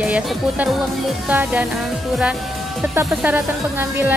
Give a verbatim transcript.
biaya seputar uang muka dan angsuran serta persyaratan pengambilan